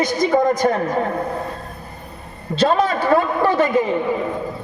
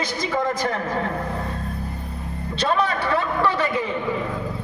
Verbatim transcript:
সৃষ্টি করেছেন জমাট রক্ত থেকে